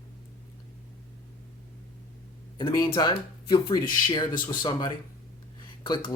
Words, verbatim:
In the meantime, feel free to share this with somebody. Click